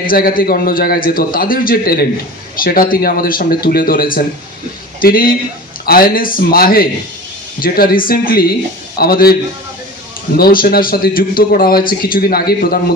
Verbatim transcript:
এক জায়গা থেকে অন্য জায়গায় যেত, তাদের যে ট্যালেন্ট সেটা তিনি আমাদের সামনে তুলে ধরেছেন। তিনি আইএনএস মাহে, যেটা রিসেন্টলি আমাদের নৌসেনার সাথে যুক্ত করা হয়েছে কিছুদিন আগে প্রধানমন্ত্রী